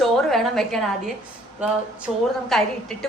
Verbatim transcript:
ചോറ് വേണം വെക്കാൻ ആദ്യം. ചോറ് നമുക്ക് അരി ഇട്ടിട്ട്